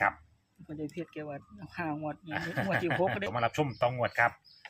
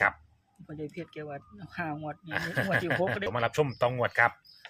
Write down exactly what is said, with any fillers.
ครับพอใจเพียรแกว่าห้างวดนี่งวดที่หกก็ได้มารับชมต้องงวดครับ